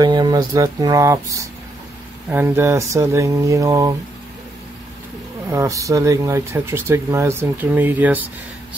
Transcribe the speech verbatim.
him as Latin wraps, and uh, selling, you know, uh, selling like tetrastigmas, intermedius.